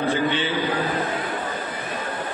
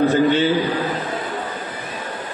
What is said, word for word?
Singh ji